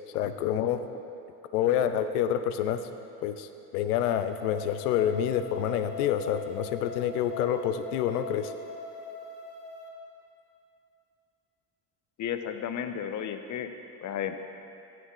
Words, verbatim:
O sea, ¿cómo, cómo voy a dejar que otras personas pues vengan a influenciar sobre mí de forma negativa? O sea, uno siempre tiene que buscar lo positivo, ¿no crees? Sí, exactamente, bro. Y es que, pues, a ver,